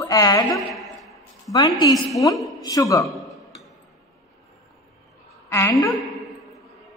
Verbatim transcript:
add one teaspoon sugar and